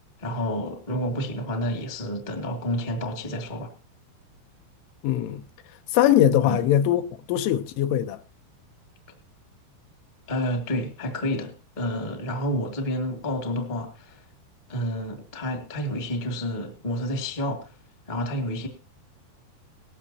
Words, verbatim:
然后如果不行的话，那也是等到工签到期再说吧。嗯，三年的话应该都都是有机会的。呃，对，还可以的。呃，然后我这边澳洲的话，嗯、它它有一些就是我是在西澳，然后它有一些